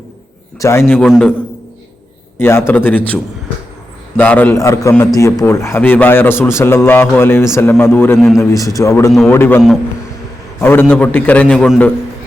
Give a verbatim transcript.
ചായ്ഞ്ഞുകൊണ്ട് യാത്ര തിരിച്ചു. ദാറുൽ അർക്കം എത്തിയപ്പോൾ ഹബീബായ റസൂൽ സല്ലല്ലാഹു അലൈഹി വസല്ലം ദൂരെ നിന്ന് വീക്ഷിച്ചു. അവിടുന്ന് ഓടി വന്നു. അവിടുന്ന് പൊട്ടിക്കരഞ്ഞുകൊണ്ട്